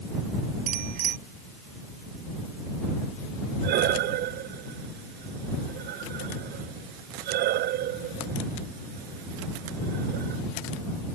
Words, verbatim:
(no speech)